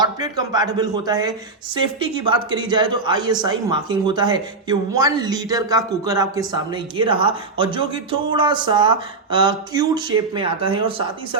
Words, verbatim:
Plate compatible होता है। Safety की बात करी जाए तो आई एस आई मार्किंग होता है। ये वन लीटर का कुकर आपके सामने ये रहा और जो कि थोड़ा सा क्यूट शेप में आता है और साथ ही साथ